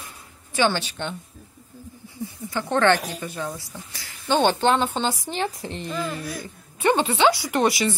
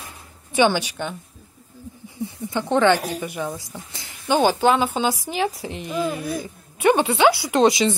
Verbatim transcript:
Тёмочка, аккуратней, пожалуйста. Ну вот, планов у нас нет. И... Тёма, ты знаешь, что ты очень